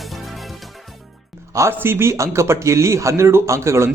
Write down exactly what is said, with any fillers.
RCB ಅಂಕಪಟ್ಟಿಯಲ್ಲಿ ಹನ್ನೆರಡು ಅಂಕಗಳೊಂದಿಗೆ